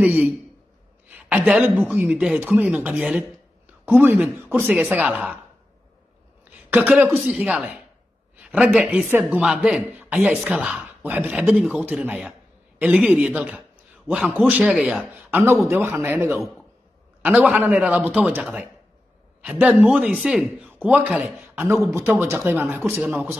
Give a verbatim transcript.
cadaalad buu ku yimid daahid kuma iman qabyaalad kuma iman kursiga isaga lahaa ka kale ku sii xiga leh ragga ciise gumaadeen ayaa iska lahaa waxa bidxabad imika u tirinaya ee laga eriyay dalka waxaan ku sheegayaa annagu de waxaan anaga og annagu waxaan anaga buta wajaqday haddaad moodayseen kuwa kale annagu buta wajaqday baan kursiga noo ku